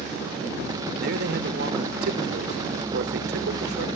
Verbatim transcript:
There they had to walk on tiptoes, or if they tickled the shark